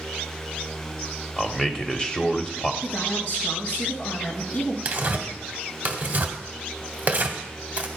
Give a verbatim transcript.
I'll make it as short as possible. The die have a strong suit of armor and evil.